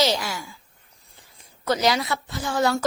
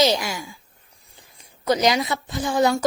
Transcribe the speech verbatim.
อ่ากดแล้วนะครับพอเราลองกด